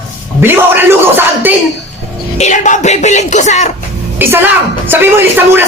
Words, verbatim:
Bili mo ako ng lugaw sa kantin! Ilan ba ang bibilin ko, sir? Isa lang! Sabi mo, ilista muna